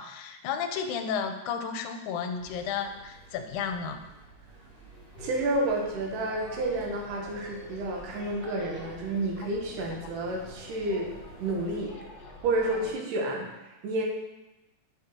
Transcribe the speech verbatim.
然后那这边的高中生活你觉得怎么样呢？其实我觉得这边的话就是比较看重个人的，就是你可以选择去努力，或者说去卷，你